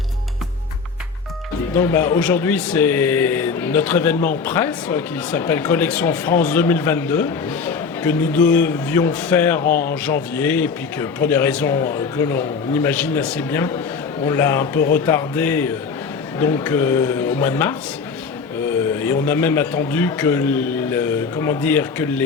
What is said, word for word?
Donc bah, aujourd'hui c'est notre événement presse qui s'appelle Collection France deux mille vingt-deux que nous devions faire en janvier et puis que pour des raisons que l'on imagine assez bien, on l'a un peu retardé donc euh, au mois de mars euh, et on a même attendu que, le, comment dire, que les